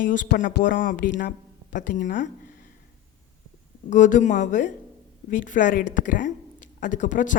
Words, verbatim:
Use பண்ண போகிறோம் அப்படின்னா பார்த்திங்கன்னா கோதுமை மாவு, வீட் ஃப்ளார் எடுத்துக்கிறேன். அதுக்கப்புறம்